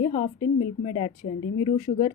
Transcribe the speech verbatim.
Half టిన్ milk made add చేయండి. మీరు sugar